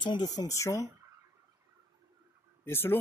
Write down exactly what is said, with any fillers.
de fonction et selon